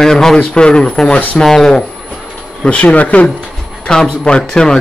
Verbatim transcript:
I had all these programs for my small little machine. I could times it by ten. I